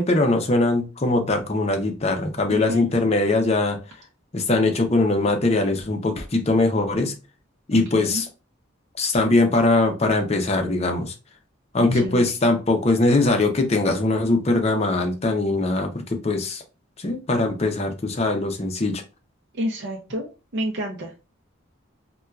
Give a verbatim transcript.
pero no suenan como tal, como una guitarra. En cambio, las Ujú. intermedias ya están hechas con unos materiales un poquito mejores y Ok. pues están bien para, para empezar, digamos. Aunque Sí. pues tampoco es necesario que tengas una super gama alta ni nada, porque pues sí, para empezar tú sabes lo sencillo. Exacto. Me encanta.